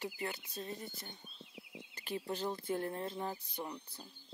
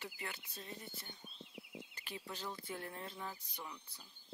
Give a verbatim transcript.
То перцы, видите? Такие пожелтели, наверное, от солнца.